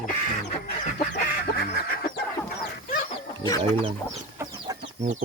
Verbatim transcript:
Red Island.